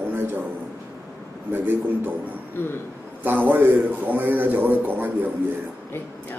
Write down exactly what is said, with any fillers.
講咧就唔係幾公道啦。嗯。但係我哋講起咧就可以講一樣嘢啦。誒有。